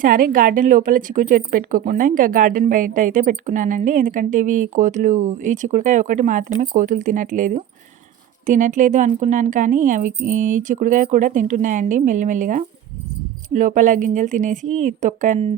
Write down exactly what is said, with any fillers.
ఈసారి గార్డెన్ లోపల చిక్కుడు చెట్టు పెట్టుకోకుండా ఇంకా గార్డెన్ బయట అయితే పెట్టుకున్నానండి. ఎందుకంటే ఇవి కోతులు, ఈ చిక్కుడుకాయ ఒకటి మాత్రమే కోతులు తినట్లేదు తినట్లేదు అనుకున్నాను కానీ అవి ఈ చిక్కుడుకాయ కూడా తింటున్నాయండి మెల్లిమెల్లిగా. లోపల గింజలు తినేసి తొక్క